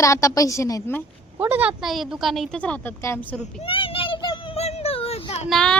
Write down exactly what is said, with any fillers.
आता पैसे नाहीत माय कुठे जात नाही दुकान इथेच राहतात कायमस्वरूपी ना